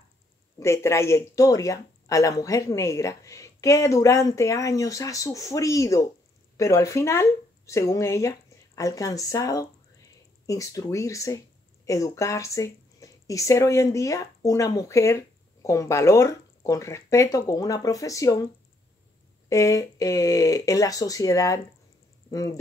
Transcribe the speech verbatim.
de trayectoria a la mujer negra que durante años ha sufrido, pero al final, según ella, ha alcanzado instruirse, educarse y ser hoy en día una mujer con valor, con respeto, con una profesión eh, eh, en la sociedad